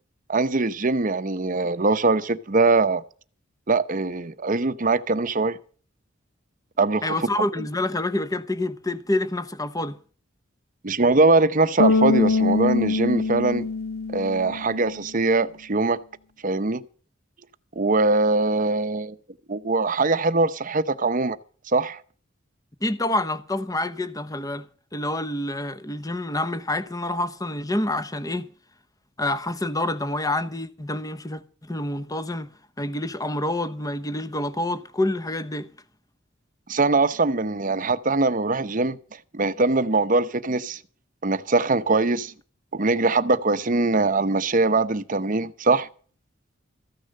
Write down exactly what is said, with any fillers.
انزل الجيم يعني آه، اللي هو شهر ستة ده. لا آه، هيظبط معاك الكلام شويه قبل هيبقى الخطوبه. صعب بالنسبه لك، خلي بالك، يبقى كده بتيجي بت- بتهلك نفسك على الفاضي. مش موضوع بالك نفسي على الفاضي، بس موضوع ان الجيم فعلا آه، حاجه اساسيه في يومك، فاهمني؟ و... وحاجه حلوه لصحتك عموما، صح؟ اكيد طبعا، انا متفق معاك جدا. خلي بالك اللي هو ال- الجيم من اهم الحاجات اللي انا اروح اصلا الجيم عشان ايه؟ آه، احسن الدوره الدمويه عندي، الدم يمشي بشكل منتظم، ما يجيليش امراض، ما يجيليش جلطات، كل الحاجات دي. بس احنا اصلا بن يعني حتى احنا لما بنروح الجيم بنهتم بموضوع الفتنس، وانك تسخن كويس، وبنجري حبة كويسين على المشاية بعد التمرين، صح؟